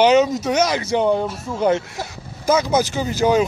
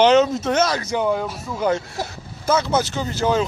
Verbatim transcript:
Działają mi to jak działają, słuchaj. Tak Maćkowi działają